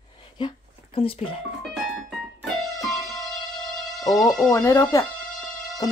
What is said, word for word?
Ja, kom nu spela. Och ordnar upp, ja.